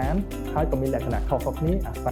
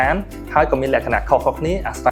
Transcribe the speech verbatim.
ហើយក៏មានលក្ខណៈខុសៗគ្នាអាស្រ័យ